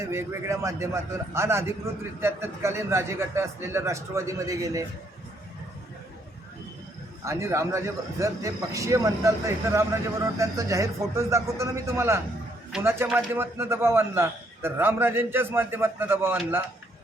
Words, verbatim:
वेगवेगळ्या माध्यमातून अनधिकृतरित्या तत्कालीन राजगट असलेल्या राष्ट्रवादीमध्ये गेले आणि रामराजे जर ते पक्षीय म्हणताल तर इथं रामराजेबरोबर त्यांचा जाहीर फोटोज दाखवतो ना मी तुम्हाला. कोणाच्या माध्यमातून दबाव आणला तर रामराजेंच्याच माध्यमातून दबाव आणला.